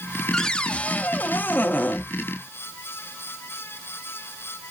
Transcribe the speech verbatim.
(no speech)